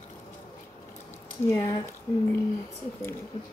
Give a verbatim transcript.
Yeah. Mm, let's see if they make it.